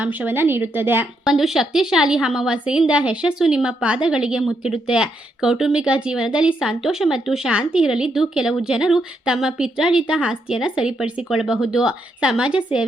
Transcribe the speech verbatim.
ಅಂಶವನ್ನು ನೀಡುತ್ತದೆ. ಒಂದು ಶಕ್ತಿಶಾಲಿ ಅಮಾವಾಸ್ಯೆಯಿಂದ ಯಶಸ್ಸು ನಿಮ್ಮ ಪಾದಗಳಿಗೆ ಮುತ್ತಿಡುತ್ತೆ. ಕೌಟುಂಬಿಕ ಜೀವನದಲ್ಲಿ ಸಂತೋಷ ಮತ್ತು ಶಾಂತಿ ಇರಲಿದ್ದು ಕೆಲವು ಜನರು ತಮ್ಮ ಪಿತ್ರಾರ್ಜಿತ ಆಸ್ತಿಯನ್ನು ಸರಿಪಡಿಸಿಕೊಳ್ಳಬಹುದು. ಸಮಾಜ ಸೇವೆ